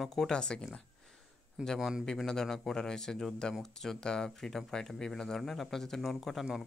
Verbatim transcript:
কোটা আছে কিনা, যেমন বিভিন্ন ধরনের কোটা রয়েছে, যোদ্ধা, মুক্তিযোদ্ধা, ফ্রিডম ফাইটার, বিভিন্ন ধরনের। আপনার যদি নন কোটা নন